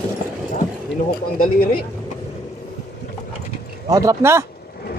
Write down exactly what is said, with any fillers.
Hinuhok ang daliri. Oh, drop na.